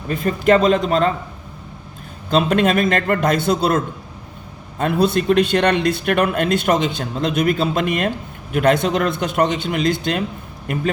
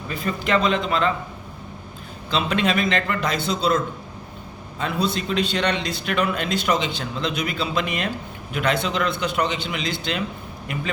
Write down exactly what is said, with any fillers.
अभी फिफ्थ क्या बोला तुम्हारा, कंपनी हैविंग नेटवर्थ ढाई सौ crore and whose equity share are listed on any stock exchange, मतलब जो भी कंपनी है जो ढाई सौ करोड़ उसका स्टॉक एक्सचेंज में लिस्ट है,